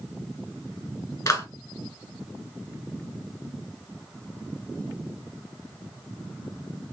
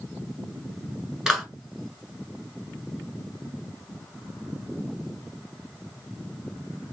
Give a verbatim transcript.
(no speech)